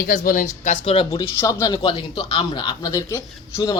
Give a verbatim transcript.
কাজ বলেন, কাজ করা বুটি সব ধরনের কোয়ালিটি কিন্তু আমরা আপনাদেরকে শুধুমাত্র